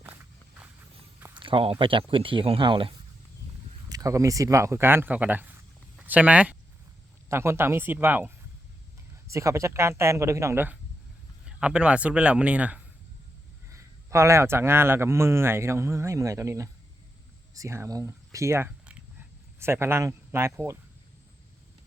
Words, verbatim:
เขาออกไปจากพื้นที่ของเฮาเลยเขาก็มีสิทธิ์ว่าวคือกันเขาก็ได้ใช่ไหมต่างคนต่างมีสิทธิ์ว่าวสิเขาไปจัดการแตนก็ด้วยพี่น้องเด้อเอาเป็นว่าสุดไปแล้วมื้อนี้นะพอแล้วจากงานแล้วกับเมื่อยพี่น้องเมื่อยเมื่อยตอนนี้นะสี่ห้าโมงเพียใส่พลังลายโพด